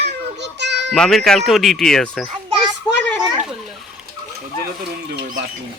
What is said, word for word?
মামির কালকেও ডিউটি আছে।